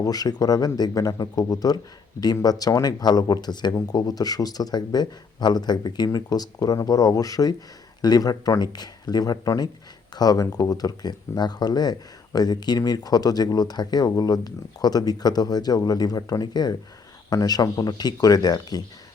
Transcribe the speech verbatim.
অবশ্যই করাবেন, দেখবেন আপনার কবুতর ডিম বাচ্চা অনেক ভালো করতেছে এবং কবুতর সুস্থ থাকবে, ভালো থাকবে। কৃমির কোর্স করানোর পর অবশ্যই লিভার টনিক লিভার টনিক খাওয়াবেন কবুতরকে। না খাওয়ালে ওই যে কৃমির ক্ষত যেগুলো থাকে ওগুলো ক্ষত বিক্ষত হয়ে যায়, ওগুলো লিভার টনিকে মানে সম্পূর্ণ ঠিক করে দেয় আর কি।